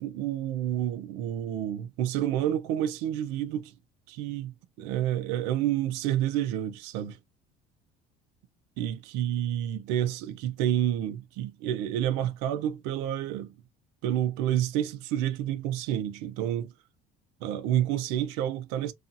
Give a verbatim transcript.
o, o, o ser humano como esse indivíduo que, que é, é é um ser desejante, sabe? E que tem, essa- que tem, que ele é marcado pela, pelo, pela existência do sujeito do inconsciente. Então, ah, o inconsciente é algo que está